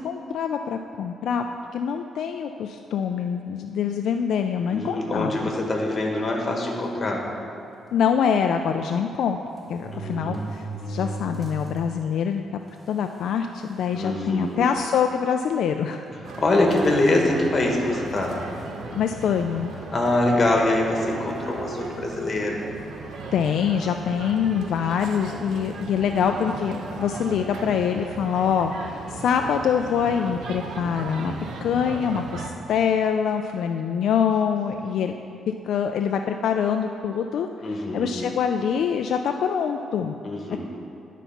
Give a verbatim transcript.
encontrava para comprar, porque não tem o costume deles venderem, eu não encontrava. Onde você está vivendo não é fácil de encontrar. Não era, agora eu já encontro, porque afinal, vocês já sabem, né? O brasileiro está por toda parte, daí já tem até açougue brasileiro. Olha que beleza, em que país que você está? Na Espanha. Ah, legal, e aí você encontrou um açougue brasileiro? Tem, já tem vários, e, e é legal porque você liga para ele e fala, ó, sábado eu vou aí, prepara uma picanha, uma costela, um filé mignon, e ele, pica, ele vai preparando tudo, uhum. Eu chego ali e já tá pronto. Uhum.